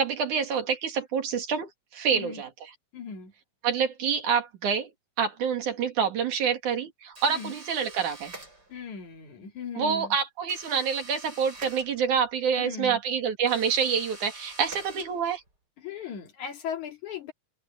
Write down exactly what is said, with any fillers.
कभी-कभी ऐसा होता है कि सपोर्ट सिस्टम फेल हो हुँ, जाता है। हुँ, हुँ, मतलब कि आप गए, आपने उनसे अपनी प्रॉब्लम शेयर करी और आप हुँ, उन्हीं से लड़कर आ गए। हुँ, वो हुँ, आपको ही सुनाने लग गए सपोर्ट करने की जगह, आप ही गए, इसमें हुँ, आप ही की गलती है, हमेशा यही होता है। ऐसा कभी हुआ है? हुँ, ऐसा मेरी ना एक